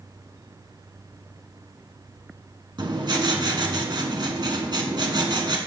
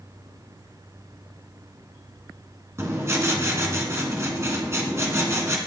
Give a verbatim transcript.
(no speech)